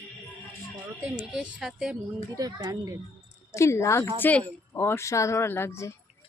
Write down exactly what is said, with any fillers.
শরতে মেঘের সাথে মন্দিরের প্যান্ডেল কি লাগছে, অসাধারণ লাগছে।